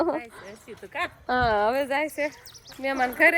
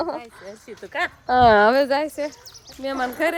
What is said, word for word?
હા હવે જાય છે મહેમાન ઘરે.